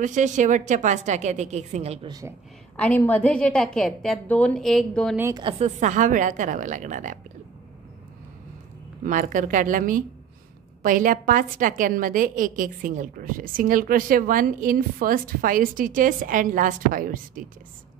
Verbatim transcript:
Crochet शेवटच्या पाच टाक्यात एक एक सिंगल क्रोशे आहे आणि मध्ये जे टाके आहेत त्यात दोन एक दोन एक असं सहा वेळा करावं लागणार आहे आपल्याला. मार्कर काढला मी. पहिल्या पाच टाक्यांमध्ये एक एक single crochet. Single crochet one in first five stitches and last five stitches.